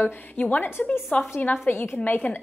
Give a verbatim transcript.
You want it to be soft enough that you can make an